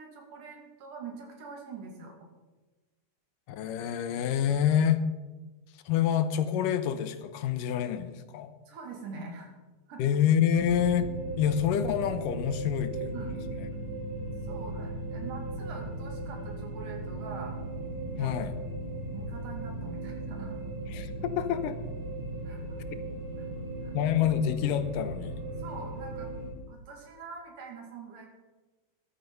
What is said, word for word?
チョコレートはめちゃくちゃ美味しいんですよ。へえ。それはチョコレートでしか感じられないんですか？そうですね。ええ。いや、それがなんか面白いけどですね。そうだね。で夏は鬱陶しかったチョコレートが、なんかはい。味方になったみたいな。前まで敵だったのに。そう、なんか今年な、みたいな存在